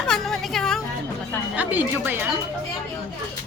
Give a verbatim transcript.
Paano mali ka ha? Ah, video ba yan?